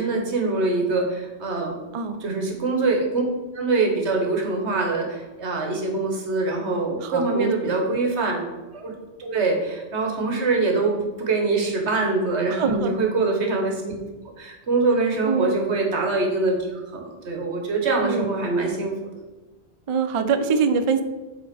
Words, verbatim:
真的进入了一个，呃，哦。就是工作工相对比较流程化的，啊，一些公司，然后各好方面都比较公司。规范。对，然后同事也都不给你使绊子，然后你就会过得非常地幸福，工作跟生活就嗯。会达到一定的平衡。对，我觉得这样的生活嗯。还蛮幸福的。嗯，好的，谢谢你的分